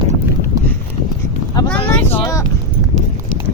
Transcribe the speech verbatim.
Apa sama Nicole?